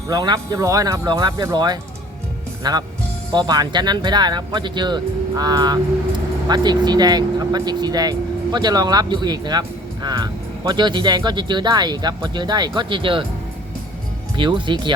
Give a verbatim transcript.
รองรับเรียบร้อยนะครับรองรับเรียบร้อยนะครับพอผ่านชั้นนั้นไปได้นะครับก็จะเจออ่าพลาสติกสีแดงครับพลาสติกสีแดงก็จะรองรับอยู่อีกนะครับอ่าพอเจอสีแดงก็จะเจอได้ครับพอเจอได้ก็จะเจอผิวสีเขียว